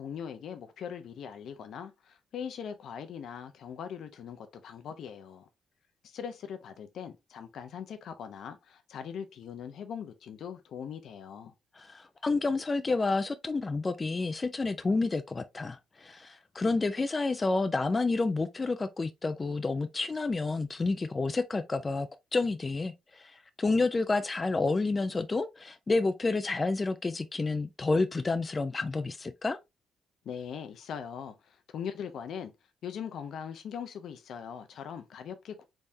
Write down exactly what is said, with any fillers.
동료에게 목표를 미리 알리거나 회의실에 과일이나 견과류를 두는 것도 방법이에요. 스트레스를 받을 땐 잠깐 산책하거나 자리를 비우는 회복 루틴도 도움이 돼요. 환경 설계와 소통 방법이 실천에 도움이 될 것 같아. 그런데 회사에서 나만 이런 목표를 갖고 있다고 너무 티나면 분위기가 어색할까 봐 걱정이 돼. 동료들과 잘 어울리면서도 내 목표를 자연스럽게 지키는 덜 부담스러운 방법이 있을까? 네, 있어요. 동료들과는 요즘 건강 신경 쓰고 있어요.처럼 가볍게